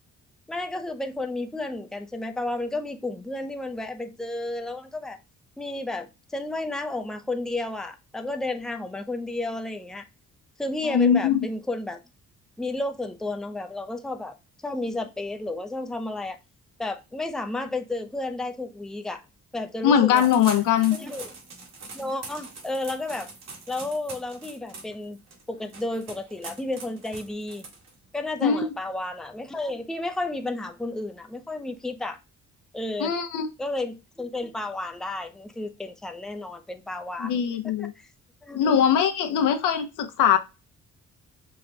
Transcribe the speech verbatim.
ไม่ก็คือเป็นคนมีเพื่อนเหมือนกันใช่ไหมแปลว่ามันก็มีกลุ่มเพื่อนที่มันแวะไปเจอแล้วมันก็แบบมีแบบฉันว่ายน้ำออกมาคนเดียวอ่ะแล้วก็เดินทางของมันคนเดียวอะไรอย่างเงี้ยคือพี่อ๋อะเป็นแบบเป็นอคนแบบมีโลกส่วนตัวเนาะแบบเราก็ชอบแบบชอบมีสเปซหรือว่าชอบทำอะไรอ่ะแบบไม่สามารถไปเจอเพื่อนได้ทุกวีกอ่ะแบบจะเหรู้สึกแบบ มือนกันหนูเหมือนกันเนาะเออแล้วก็แบบแล้วแล้วพี่แบบเป็นปกติโดยปกติแล้วพี่เป็นคนใจดีก็น่าจะอืมเหมือนปาวานอ่ะไม่ค่อยพี่ไม่ค่อยมีปัญหาคนอื่นอ่ะไม่ค่อยมีพิษอ่ะเอออืมก็เลยฉันเป็นปาวานได้นั่นคือเป็นฉันแน่นอนเป็นปาวานดีดีหนูอะไม่หนูไม่เคยศึกษา